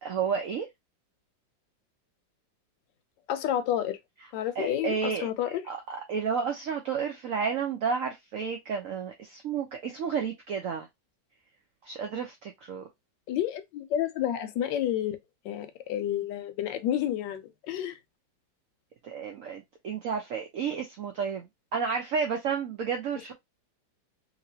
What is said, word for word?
هو إيه؟ أسرع طائر، تعرفي آآ إيه أسرع طائر؟ آآ اللي هو أسرع طائر في العالم ده عارفاه كان اسمه ك اسمه غريب كده، مش قادرة أفتكره. ليه اسم كده شبه أسماء ال آآ البني آدمين يعني. ت م أنتِ عارفاه، إيه اسمه طيب؟ أنا عارفاه بس أنا بجد مش ف